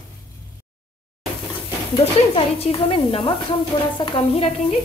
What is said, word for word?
दोस्तों इन सारी चीज़ों में नमक हम थोड़ा सा कम ही रखेंगे